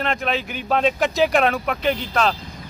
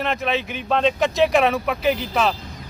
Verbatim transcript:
चलाई गरीबां दे कच्चे घरां नूं पक्के कीता।